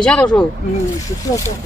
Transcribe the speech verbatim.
底下都是。嗯，是是是。